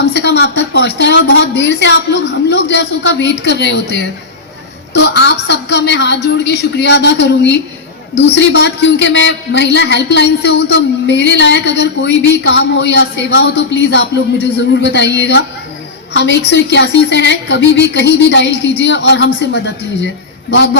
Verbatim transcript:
कम से कम आप तक पहुंचता है और बहुत देर से आप लोग हम लोग जैसों का वेट कर रहे होते हैं। तो आप सबका मैं हाथ जोड़ के शुक्रिया अदा करूंगी। दूसरी बात, क्योंकि मैं महिला हेल्पलाइन से हूं तो मेरे लायक अगर कोई भी काम हो या सेवा हो तो प्लीज़ आप लोग मुझे ज़रूर बताइएगा। हम एक सौ इक्यासी से हैं, कभी भी कहीं भी डायल कीजिए और हमसे मदद लीजिए। बहुत बहुत